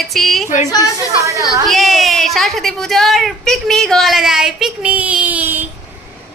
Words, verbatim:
সরস্বতী পুজোর পিকনিক বলা যায়, পিকনিক।